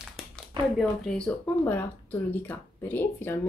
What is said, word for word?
Poi abbiamo preso un barattolo di capperi, finalmente